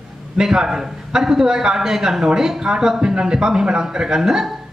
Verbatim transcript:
මේ කාඩ් එක. හරි පුතේ ඔයා කාඩ් එක ගන්න ඕනේ. කාටවත් පෙන්වන්න එපා. මෙහෙම ලං කරගන්න.